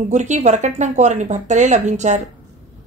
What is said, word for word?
ముగ్గురికి వరకట్నం కోరని భర్తలే లభించారు.